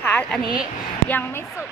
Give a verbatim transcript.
อันนี้ยังไม่สุก